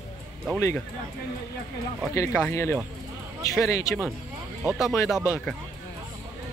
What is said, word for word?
Então liga. Olha aquele carrinho ali, ó. Diferente, hein, mano. Olha o tamanho da banca.